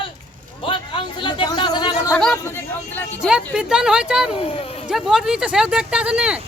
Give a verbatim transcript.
যে বিধান হয়েছে যে ভোট দিয়েছে সেও দেখতে আসে না,